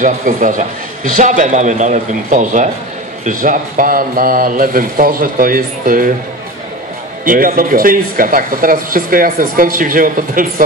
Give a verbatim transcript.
Rzadko zdarza. Żabę mamy na lewym torze. Żaba na lewym torze to jest y, Iga Dobczyńska. Tak, to teraz wszystko jasne. Skąd się wzięło to Delso?